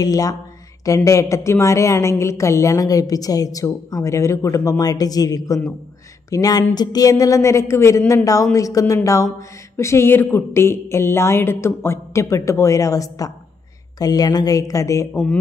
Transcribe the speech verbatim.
ഇല്ല. രണ്ട് ഏട്ടത്തിമാരെയാണെങ്കിൽ കല്യാണം കഴിപ്പിച്ചയച്ചു. അവരവർ കുടുംബമായിട്ട് ജീവിക്കുന്നു. പിന്നെ അനുജത്തി എന്നുള്ള നിരക്ക് വരുന്നുണ്ടാവും, നിൽക്കുന്നുണ്ടാവും. പക്ഷെ ഈ ഒരു കുട്ടി എല്ലായിടത്തും ഒറ്റപ്പെട്ടു പോയൊരവസ്ഥ. കല്യാണം കഴിക്കാതെ ഉമ്മ